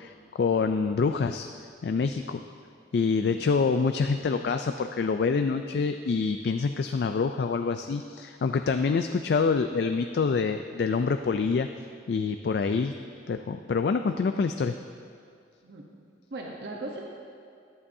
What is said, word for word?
con brujas en México. Y de hecho mucha gente lo caza porque lo ve de noche y piensan que es una bruja o algo así. Aunque también he escuchado el, el mito de, del hombre polilla y por ahí. Pero, pero bueno, continúo con la historia. Bueno, la cosa